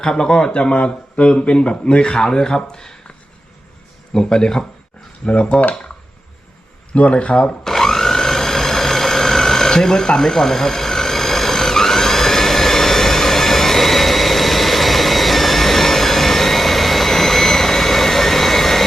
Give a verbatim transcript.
ครับแล้วก็จะมาเติมเป็นแบบเนยขาวเลยนะครับลงไปเลยครับแล้วเราก็นวดเลยครับใช้เบอร์ต่ำไว้ก่อนนะครับ